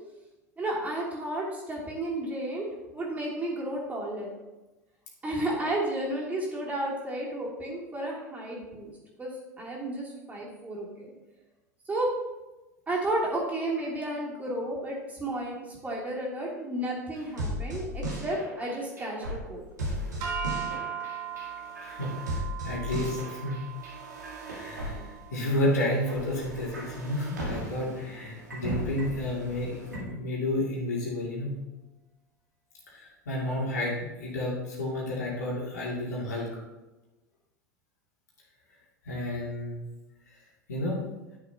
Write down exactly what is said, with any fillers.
You know, I thought stepping in rain would make me grow taller. And I genuinely stood outside hoping for a height boost because I am just five four, okay? So I thought, okay, maybe I'll grow, but small spoiler alert, nothing happened except I just catched a cold. At least you were trying photosynthesis. You know? I thought dripping uh, may, made you invisible. You know, my mom had it up so much that I thought I'll become Hulk. And you know,